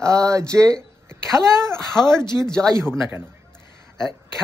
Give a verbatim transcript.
যে খেলা হার জিত যাই হোক না কেন